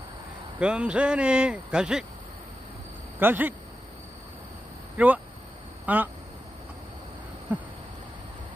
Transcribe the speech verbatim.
감사네. 간식. 간식. 이리 와. 하나.